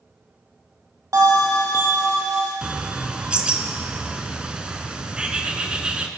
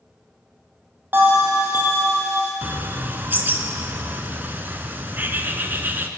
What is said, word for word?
(no speech)